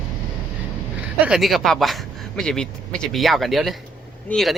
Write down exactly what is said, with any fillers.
เออคันนี้กับพับวะไม่ใช่มีไม่ใช่มียาวกันเดียวเลยนี่กัน